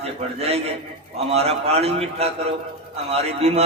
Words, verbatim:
पड़ जाएंगे, हमारा पानी मीठा करो, हमारी बीमारी